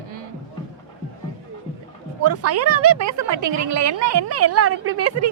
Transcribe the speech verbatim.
ஒரு ஃபயராவே பேச மாட்டேங்கிறீங்களே, என்ன என்ன எல்லாம் இப்படி பேசுறீங்க?